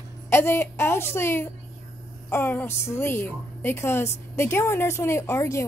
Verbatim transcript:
and they actually are asleep because they get on nerves when they argue.